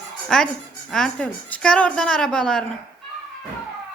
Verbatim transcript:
Hadi Antül çıkar oradan arabalarını.